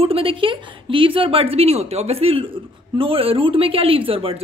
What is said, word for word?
Root में देखिए leaves और बर्ड्स भी नहीं होते ऑब्वियसली। नो रूट में क्या लीव्स और बर्ड्स